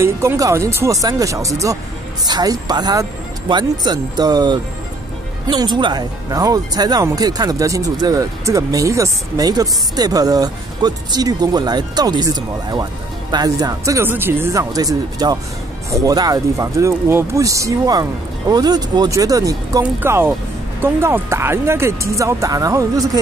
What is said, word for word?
公告已经出了三个小时之后，才把它完整的弄出来，然后才让我们可以看得比较清楚，这个这个每一个每一个 step 的几率滚滚来到底是怎么来玩的，大概是这样。这个是其实是让我这次比较火大的地方，就是我不希望，我就我觉得你公告公告打应该可以提早打，然后你就是可以。